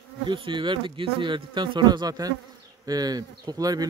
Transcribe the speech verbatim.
Gül suyu verdik. Gül suyu verdikten sonra zaten e, kokular birlikte